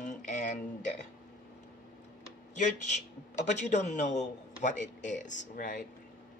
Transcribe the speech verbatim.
and you're ch- but you don't know what it is, right?